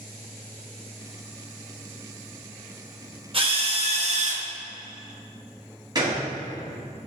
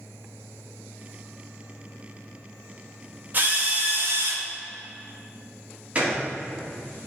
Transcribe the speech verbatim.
(no speech)